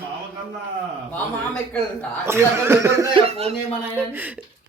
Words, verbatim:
మా మామ ఎక్కడ ఫోన్ చేయమని